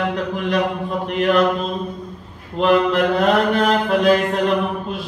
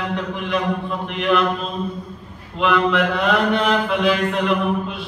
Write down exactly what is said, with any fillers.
لم تكن لهم خطيئة، وأما الآن فليس لهم حجة.